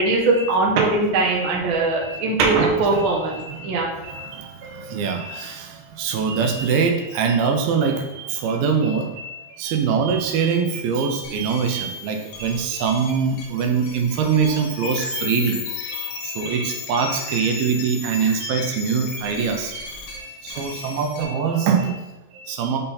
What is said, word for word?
reduces onboarding time and uh, improves performance. Yeah. Yeah. So that's great. And also, like, furthermore, so knowledge sharing fuels innovation. Like when some when information flows freely, so it sparks creativity and inspires new ideas. So some of the world's some of